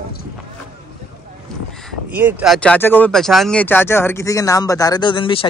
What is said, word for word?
ये चाचा को भी पहचान गए, चाचा हर किसी के नाम बता रहे थे उस दिन भी